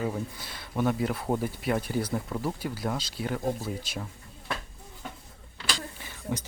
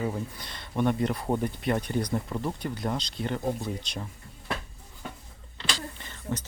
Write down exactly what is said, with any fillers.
гривень. У набір входить п'ять різних продуктів для шкіри обличчя. Ось